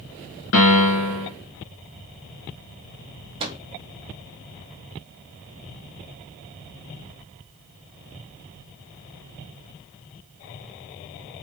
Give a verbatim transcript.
(no speech)